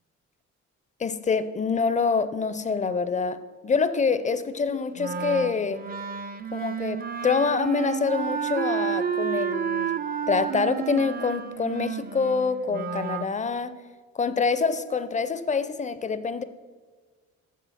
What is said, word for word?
Este, no lo, no sé, la verdad. Yo lo que he escuchado mucho es que como que Trump ha amenazado mucho a, con el tratado que tiene con, con México, con Canadá, contra esos, contra esos países en el que depende.